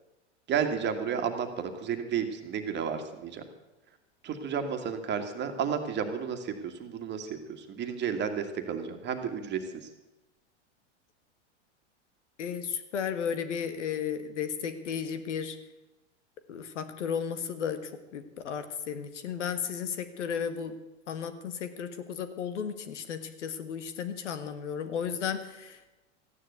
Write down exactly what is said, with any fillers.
Gel diyeceğim buraya, anlat bana. Kuzenim değil misin? Ne güne varsın diyeceğim. Turtacağım masanın karşısına. Anlat diyeceğim, bunu nasıl yapıyorsun, bunu nasıl yapıyorsun. Birinci elden destek alacağım. Hem de ücretsiz. E, süper böyle bir e, destekleyici bir faktör olması da çok büyük bir artı senin için. Ben sizin sektöre ve bu anlattığın sektöre çok uzak olduğum için işin açıkçası bu işten hiç anlamıyorum. O yüzden